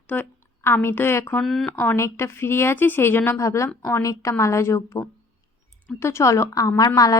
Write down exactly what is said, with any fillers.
তো আমি তো এখন অনেকটা ফ্রি আছি, সেই জন্য ভাবলাম অনেকটা মালা জপবো। তো চলো আমার মালা